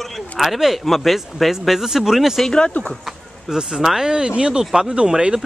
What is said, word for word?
Аре бе, ма без, без, без да се бори не се играе тук. За да се знае един да отпадне, да умре и да